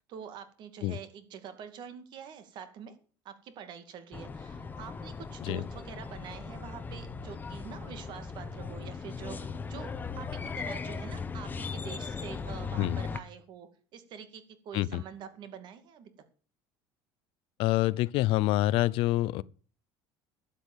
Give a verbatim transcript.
तो आपने जो जी, है एक जगह पर जॉइन किया है, साथ में आपकी पढ़ाई चल रही है। आपने कुछ जी, दोस्त वगैरह बनाए हैं वहाँ पे जो कि ना विश्वास पात्र हो या फिर जो जो आप ही की तरह जो है ना आप ही के देश से अ, वहाँ हुँ, पर आए हो, इस तरीके के कोई हुँ, हुँ। संबंध आपने बनाए हैं अभी तक? अ, देखिए हमारा जो